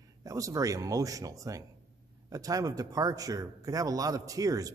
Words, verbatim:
That was a very emotional thing. A time of departure could have a lot of tears